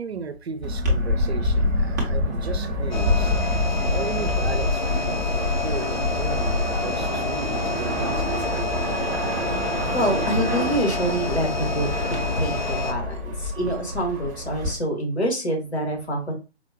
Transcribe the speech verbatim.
Continuing our previous conversation, uh, I'm just curious. How do you balance your versus Well, I do usually let the book dictate the balance. You know, some books are so immersive that I forgot